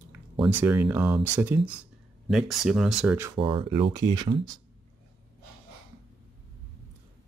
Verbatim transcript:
Once you're in um, settings, next you're going to search for locations.